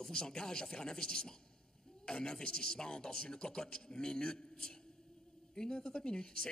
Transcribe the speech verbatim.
vous engage à faire un investissement. Un investissement dans une cocotte minute. Une cocotte minute.